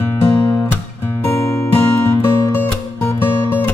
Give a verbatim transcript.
(no speech)